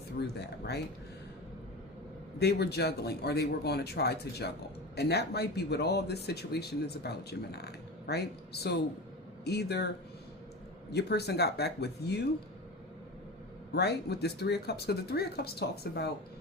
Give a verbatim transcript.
through that, right? They were juggling, or they were going to try to juggle. And that might be what all this situation is about, Gemini, right? So either your person got back with you, right, with this Three of Cups, because the Three of Cups talks about